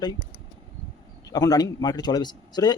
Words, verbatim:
এখন রানিং মার্কেটে চলে বেশি সেটা